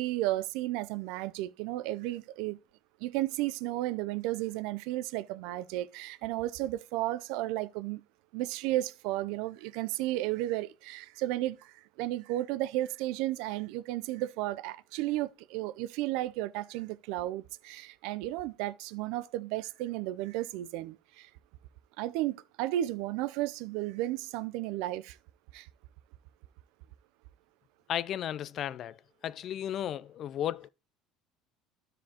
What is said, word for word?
uh, seen as a magic. You know, every uh, you can see snow in the winter season and feels like a magic. And also the fogs are like a m- mysterious fog. You know, you can see everywhere. So when you when you go to the hill stations and you can see the fog, actually you, you you feel like you're touching the clouds. And you know, that's one of the best thing in the winter season. I think at least one of us will win something in life. I can understand that. Actually, you know what